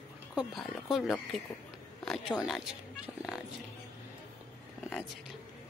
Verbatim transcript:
খুব ভালো, খুব লক্ষ্মী কুকুর। আর চোনা আছে, চোনা আছে, চোনা আছে।